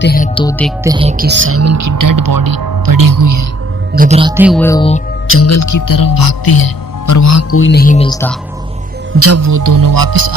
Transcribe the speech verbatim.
पहुंचते हैं तो देखते हैं कि साइमन की डेड बॉडी पड़ी हुई है। घबराते हुए वो जंगल की तरफ भागती है पर वहाँ कोई नहीं मिलता। जब वो दोनों वापस